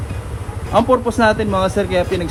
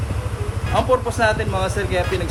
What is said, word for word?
Ang purpose natin mga sir, kaya pinag